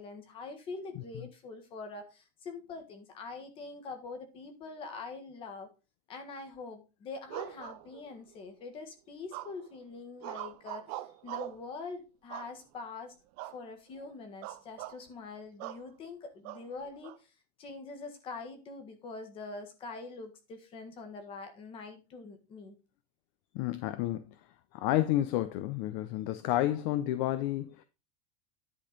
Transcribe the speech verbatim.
silence. I feel grateful for uh, simple things. I think about the people I love and I hope they are happy and safe. It is peaceful feeling like uh, the world has passed for a few minutes just to smile. Do you think Diwali changes the sky too because the sky looks different on the ri- night to me? Mm, I mean, I think so too because the skies on Diwali